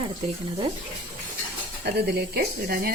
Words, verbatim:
എടുത്തിരിക്കുന്നത്. അത് ഇതിലേക്ക് ഇടാം. ഞാൻ